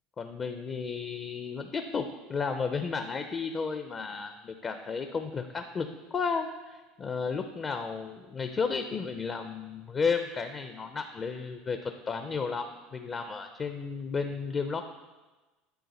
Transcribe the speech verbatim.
Còn mình thì vẫn tiếp tục làm ở bên mảng i tê thôi, mà mình cảm thấy công việc áp lực quá. Ờ, lúc nào ngày trước ấy thì mình làm game, cái này nó nặng lên về thuật toán nhiều lắm. Mình làm ở trên bên Gameloft.